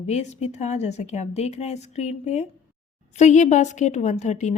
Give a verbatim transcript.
Waste भी था जैसा कि आप देख रहे हैं स्क्रीन पे। तो ये बास्केट वन थर्टी